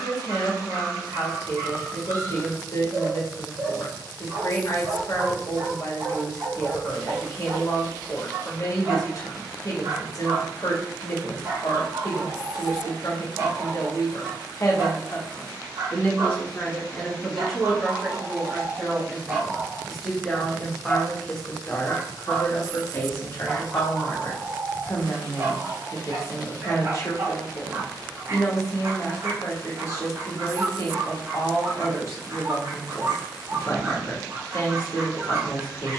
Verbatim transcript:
His hand around the house table, Nicholas Stevens stood in the midst of the floor. His great eyes sparkled open by the news he had heard as he came along the floor for many busy Higginson, and heard Nicholas, or Higgins, who was the drunken Captain Bill Weaver, head of the customer. The Nicholas was rendered an habitual drunkard rule on Harold and Paul. He stooped down and fondly kissed his daughter, covered up her face, and turned to follow Margaret. Come down now, he Dixon, with kind of cheerful feeling. You know, Miss Mary, Master Frederick is just the very same of all others you're welcome for, replied Margaret, standing still to utmost patience.